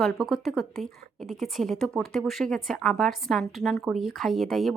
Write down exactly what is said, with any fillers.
গল্প করতে করতে এদিকে ছেলে তো পড়তে বসে গেছে, আবার স্নান টান করিয়ে খাইয়ে দাইয়ে